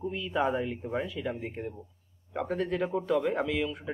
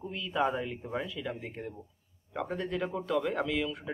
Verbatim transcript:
খুবই তাড়াতাড়ি লিখতে পারেন সেটা আমি দেখিয়ে দেবো। তো আপনাদের যেটা করতে হবে, আমি এই অংশটা